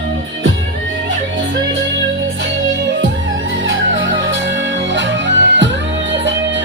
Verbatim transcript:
(no speech)